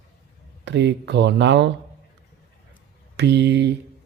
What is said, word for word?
trigonal bi